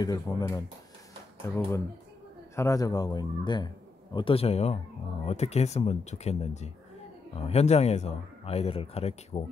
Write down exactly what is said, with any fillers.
들 보면은 대부분 사라져 가고 있는데 어떠셔요? 어, 어떻게 했으면 좋겠는지 어, 현장에서 아이들을 가르치고